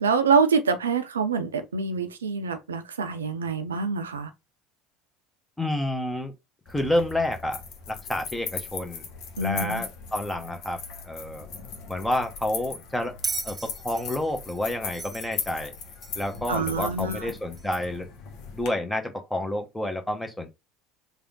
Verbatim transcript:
แล้วแล้วจิตแพทย์เขาเหมือนแบบมีวิธีแบบรักษายังไงบ้างอะคะ? อืม คือเริ่มแรกอะรักษาที่เอกชน อืและม ตอนหลังอะครับ เอ่อ เหมือนว่าเขาจะ เอ่อ ประคองโรค หรือว่ายังไงก็ไม่แน่ใจ แล้วก็ อ๋หรือว่าเขาไม่ได้อ สนใจ ร ด้วย น่าจะประคองโรคด้วย แล้วก็ไม่สน